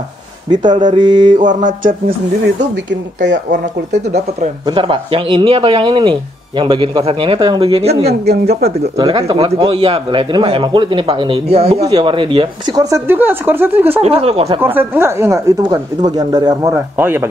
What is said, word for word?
Detail dari warna catnya sendiri itu bikin kayak warna kulitnya itu dapat Ren. Bentar Pak, yang ini atau yang ini nih? Yang bagian korsetnya ini atau yang bagian yang, ini? Yang yang coklat itu. Soalnya kan coklat. Oh iya, lihat ini mah emang kulit ini Pak ini. Ya, bagus ya, ya warnanya dia. Si korset juga, si korset juga sama. Itu korset. Korset enggak, ya enggak, itu bukan. Itu bagian dari armornya. Oh iya.